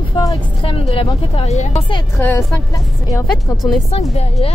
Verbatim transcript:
Confort extrême de la banquette arrière. Je pensais être cinq places et en fait quand on est cinq derrière,